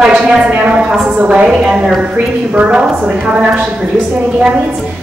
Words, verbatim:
by chance an animal passes away and they're pre-pubertal, so they haven't actually produced any gametes,